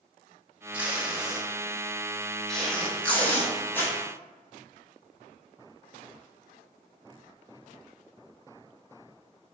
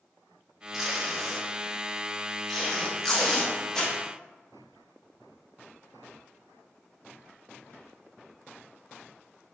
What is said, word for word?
(no speech)